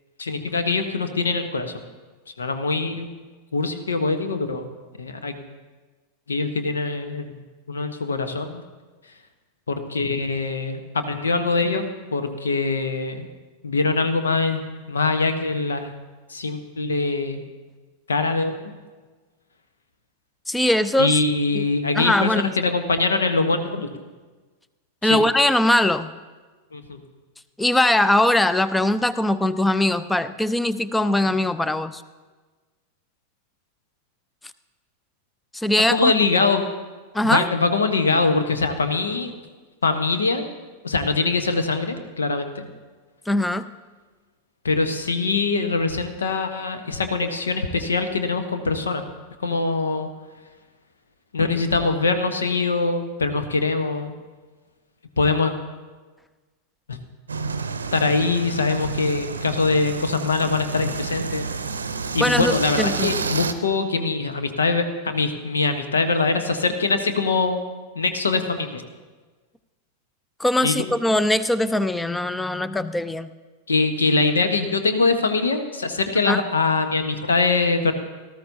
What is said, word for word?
significa aquellos que uno tiene en el corazón. Sonará muy cursi o poético, pero eh, aquellos que tienen uno en su corazón, porque aprendió algo de ellos, porque vieron algo más, más allá que la simple cara de uno. Sí, esos. Y aquí Ajá, bueno. que te acompañaron en lo bueno. En lo bueno y en lo malo. Uh-huh. Y vaya, ahora la pregunta como con tus amigos, ¿qué significa un buen amigo para vos? Sería como ligado. Ajá. Va, va como ligado, porque, o sea, para mí, familia, o sea, no tiene que ser de sangre, claramente. Ajá. Pero sí representa esa conexión especial que tenemos con personas. Es como, no necesitamos vernos seguido, pero nos queremos. Podemos estar ahí y sabemos que en caso de cosas malas van a estar ahí presentes. Y bueno, bueno la verdad es que busco que mis amistades, a mis, mis amistades verdaderas se acerquen a ese como nexo de familia. ¿Cómo así y, como nexo de familia? No, no, no capté bien. Que, que la idea que yo tengo de familia se acerque a, la, a mis amistades